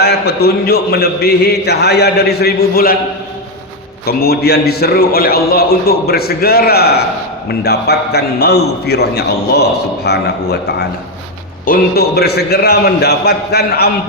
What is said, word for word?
petunjuk melebihi cahaya dari seribu bulan. Kemudian diseru oleh Allah untuk bersegera mendapatkan maghfirahnya Allah subhanahu wa ta'ala, untuk bersegera mendapatkan ampunan